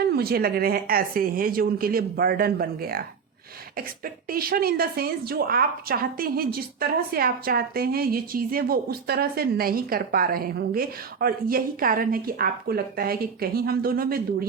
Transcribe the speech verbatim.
मुझे लग रहे हैं ऐसे हैं जो उनके लिए बर्डन बन गया। एक्सपेक्टेशन इन द सेंस जो आप चाहते हैं, जिस तरह से आप चाहते हैं ये चीजें वो उस तरह से नहीं कर पा रहे होंगे और यही कारण है कि आपको लगता है कि कहीं हम दोनों में दूरी